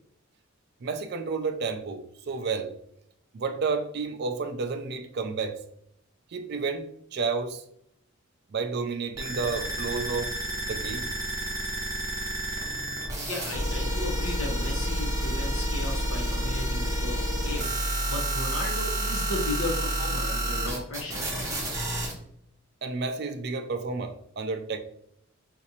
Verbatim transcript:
Messi controlled the tempo so well, but the team often doesn't need comebacks. He prevents chaos by dominating the flows of the game. Yeah, I, I do agree that Messi prevents chaos by dominating the flow of the game, but Ronaldo is the bigger performer under raw pressure. And Messi is bigger performer under tech